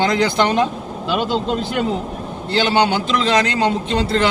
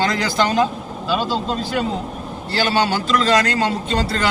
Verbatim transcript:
మనం చేస్తా ఉన్నా. తర్వాత ఒక విషయము, ఇవాళ మా మంత్రులు కానీ మా ముఖ్యమంత్రి కానీ